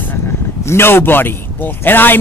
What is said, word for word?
Nobody. And I